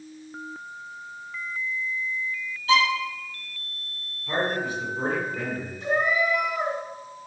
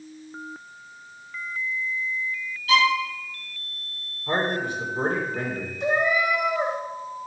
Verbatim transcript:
Hardly was the verdict rendered.